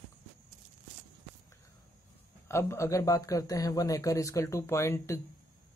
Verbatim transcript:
अब अगर बात करते हैं वन एकड़ इजकल टू पॉइंट